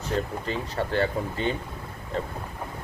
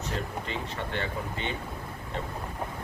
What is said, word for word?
সেই পুটিং সাথে এখন ডিম